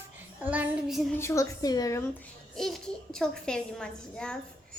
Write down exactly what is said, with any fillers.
Allah'ın da bizi çok seviyorum. İlk çok sevdiğimi açacağız.